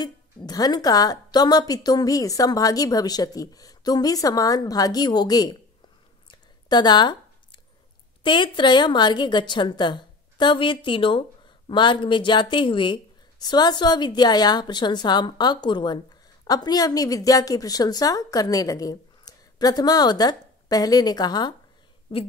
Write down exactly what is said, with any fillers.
धन का त्वमपि तुम भी समभागी भविष्यति, तुम भी समान भागी होगे। तदा ते त्रय मार्गे गच्छन्तः, तब वे तीनों मार्ग में जाते हुए स्व स्व विद्यायाः प्रशंसाम अकुर्वन्, अपनी अपनी विद्या की प्रशंसा करने लगे। प्रथमा अवदत्, पहले ने कहा,